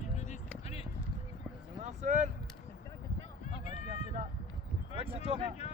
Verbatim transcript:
Marcel. Ouais, c'est toi.